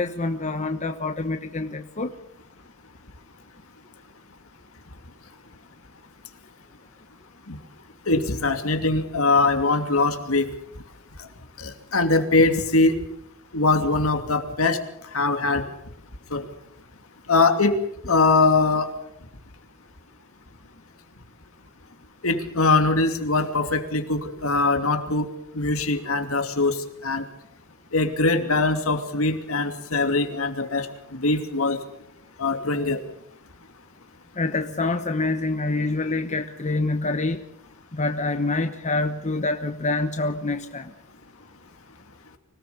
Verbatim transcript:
Just one the hunt of automatic and that food. It's fascinating. Uh, I went last week, and the paid sea was one of the best have had. So uh, it uh, it uh, noodles were perfectly cooked, uh, not too mushy, and the sauce and a great balance of sweet and savory. And the best beef was uh, tringer. Uh, that sounds amazing. I usually get green curry, but I might have to that branch out next time.